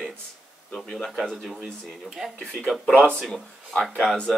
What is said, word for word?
Dormiu na casa de um vizinho, é. que fica próximo à casa